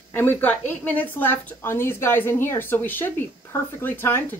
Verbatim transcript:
And we've got eight minutes left on these guys in here, so we should be perfectly timed to